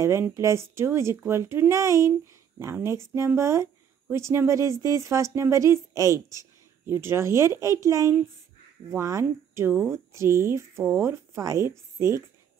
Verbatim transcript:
seven plus two is equal to nine. Now next number. Which number is this? First number is eight. You draw here eight lines. one, two, three, four, five, six,